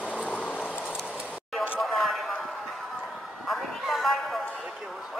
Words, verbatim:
Amerika weiter.